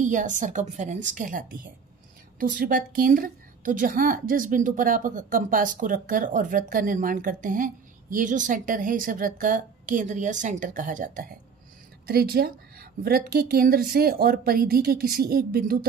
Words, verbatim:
या सरकमफेरेंस कहलाती है। दूसरी बात केंद्र, तो जहाँ जिस बिंदु पर आप कंपास को रखकर और वृत्त का निर्माण करते हैं, ये जो सेंटर है इसे वृत्त का केंद्र या सेंटर कहा जाता है। त्रिज्या, वृत्त के केंद्र से और परिधि के किसी एक बिंदु तक